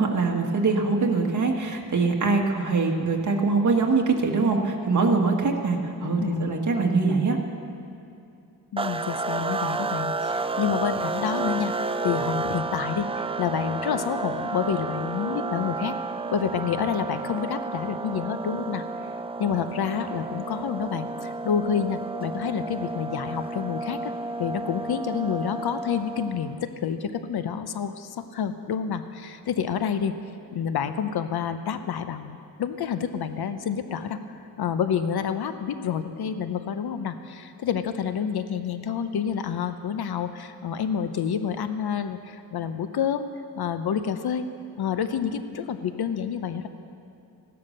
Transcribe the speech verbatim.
hoặc là mình sẽ đi học cái người khác. Tại vì ai thì người ta cũng hông có giống như cái chị, đúng hông? Thì mỗi người mỗi khác mà. Ừ, thiệt sự là chắc là như vậy á. Ừm, thiệt sự như vậy đó bạn. Nhưng mà bên cạnh đó nữa nha, thì hồi hiện tại đi là bạn rất là xấu hổ bởi vì là bạn muốn giúp đỡ người khác, bởi vì bạn nghĩ ở đây là bạn không có đáp trả được cái gì hết, đúng không nào? Nhưng mà thật ra á, là cũng có luôn đó bạn. Đôi khi nha, bạn thấy là cái việc mà dạy học cho người khác á, thì nó cũng khiến cho cái người đó có thêm cái kinh nghiệm tích lũy cho cái vấn đề đó sâu sắc hơn, đúng không nào? Thế thì ở đây đi, bạn không cần phải là đáp lại bằng đúng cái hình thức mà bạn đã xin giúp đỡ đâu. Ờ, bởi vì người ta đã quá biết rồi cái lĩnh vực đó, đúng không nào? Thế thì bạn có thể là đơn giản nhẹ nhàng thôi, kiểu như là ờ, bữa nào ờ, em mời chị mời anh ờ, gọi là buổi cơm, ờ, buổi ly cà phê. Ờ, đôi khi những cái rất là việc đơn giản như vậy đó